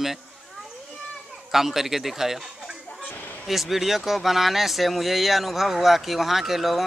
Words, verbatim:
में काम करके दिखाया। इस वीडियो को बनाने से मुझे ये अनुभव हुआ कि वहाँ के लोगों